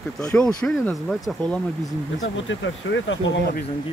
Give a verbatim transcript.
Все ушили, называется холама-Византийская. Это вот это все, это холама-Византийская.